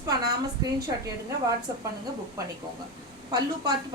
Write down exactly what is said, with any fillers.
பண்ணாமல் ஸ்க்ரீன்ஷாட் எடுங்க, வாட்ஸ்அப் பண்ணுங்கள், புக் பண்ணிக்கோங்க. பல்லு பார்த்து